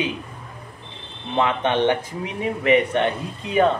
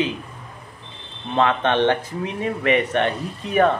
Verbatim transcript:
माता लक्ष्मी ने वैसा ही किया।